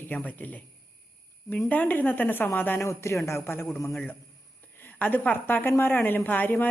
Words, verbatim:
ഇരിക്കാൻ പറ്റില്ലേ? മിണ്ടാണ്ടിരുന്നാൽ തന്നെ സമാധാനം ഒത്തിരി ഉണ്ടാകും പല കുടുംബങ്ങളിലും. അത് ഭർത്താക്കന്മാരാണേലും ഭാര്യമാർ